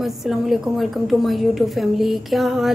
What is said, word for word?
अस्सलाम वालेकुम, welcome to my YouTube family. क्या हाल